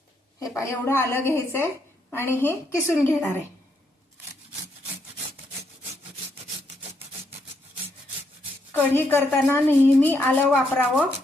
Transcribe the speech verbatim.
हे पहा एवढं आलं घ्यायचंय आणि हे किसून घेणार आहे. कढी करताना नेहमी आलं वापरावं.